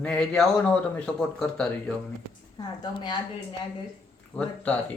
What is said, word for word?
ને હજી આવો ને આવો તમે સપોર્ટ કરતા રહીજો અમને. હા, તમે આગળ ને આગળ વધતા